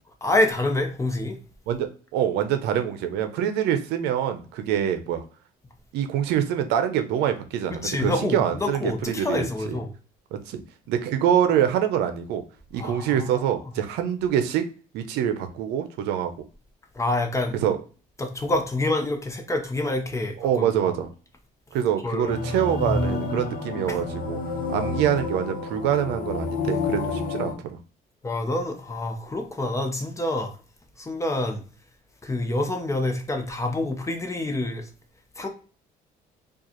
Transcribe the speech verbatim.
아예 다르네 공식이. 완전 어 완전 다른 공식이야. 왜냐면 프리드를 쓰면 그게 뭐야? 이 공식을 쓰면 다른 게 너무 많이 바뀌잖아. 근데 그치. 그걸 신경 나안 쓰는 게 나고 특히 하나 있어 프리드리지. 그래서. 그렇지. 근데 그거를 하는 건 아니고 이 공식을 써서 아, 이제 한두 개씩 위치를 바꾸고 조정하고. 아 약간 그래서 딱 조각 두 개만 이렇게 색깔 두 개만 이렇게 어 맞아 맞아. 바꾸는구나. 그래서 그거를 헐. 채워가는 그런 느낌이어가지고 암기하는 게 완전 불가능한 건 아닌데 그래도 쉽진 않더라. 와, 나는, 아, 그렇구나. 난 진짜 순간 그 여섯 면의 색깔을 다 보고 프리드리히를 상,